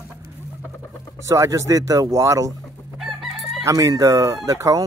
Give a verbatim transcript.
So I just did the wattle. I mean the the comb.